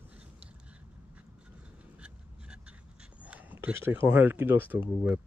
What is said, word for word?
Ktoś tej chochelki dostał, był łeb.